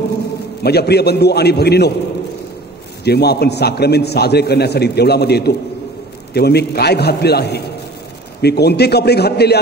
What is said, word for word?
माझ्या प्रिय बंधू आणि भगिनीनो, जेव्हा आपण साक्रमेंट साजरे करण्यासाठी देवळामध्ये येतो तेव्हा मी काय घातलेलं आहे, मी कोणते कपडे घातलेले